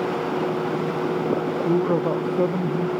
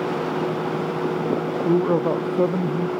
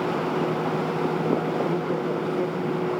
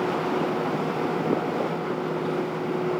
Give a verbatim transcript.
We've got about seven